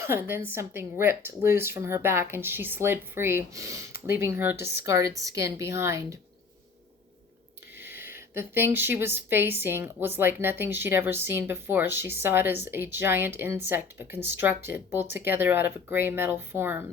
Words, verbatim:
Then something ripped loose from her back and she slid free, leaving her discarded skin behind. The thing she was facing was like nothing she'd ever seen before. She saw it as a giant insect, but constructed, bolt together out of a gray metal form.